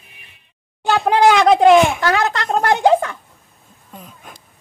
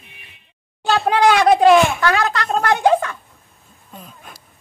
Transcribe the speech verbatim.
अपना रह गए रहे कहाँ काकरो बारी जैसा